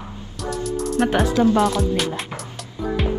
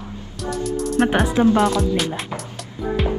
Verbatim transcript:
Mataas lang bakod nila.